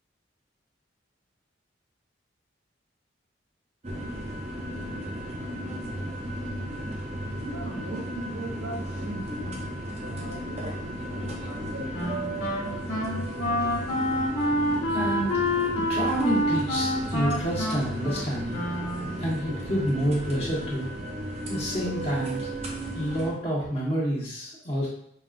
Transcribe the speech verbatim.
And traveling teaches you trust and understanding, and it gives more pleasure too. At the same time, lot of memories also